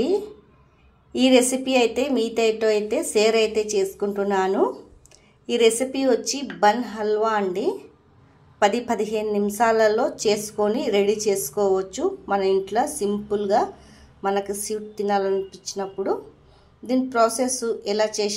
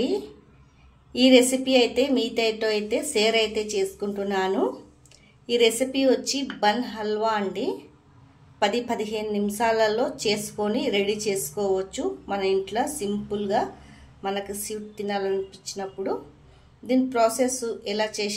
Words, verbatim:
ఈ రెసిపీ అయితే మీతో అయితే షేర్ అయితే చేసుకుంటున్నాను. ఈ రెసిపీ వచ్చి బన్ హల్వా అండి. పది పదిహేను నిమిషాలలో చేసుకొని రెడీ చేసుకోవచ్చు. మన ఇంట్లో సింపుల్గా మనకు స్వీట్ తినాలనిపించినప్పుడు. దీని ప్రాసెస్ ఎలా చేసి